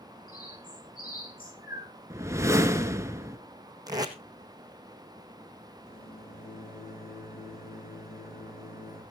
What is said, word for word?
(no speech)